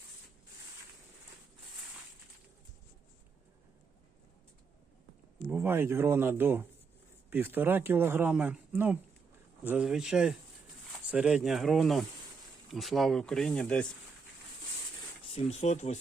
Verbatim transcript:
Бувають грона до півтора кілограми. Ну, зазвичай середнє гроно у Слава Україні десь сімсот